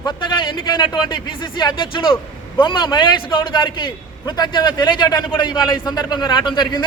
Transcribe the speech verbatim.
కొత్తగా ఎన్నికైనటువంటి పిసిసి అధ్యక్షులు బొమ్మ మహేష్ గౌడ్ గారికి కృతజ్ఞత తెలియజేయడానికి కూడా ఇవాళ ఈ సందర్భంగా రావడం జరిగింది.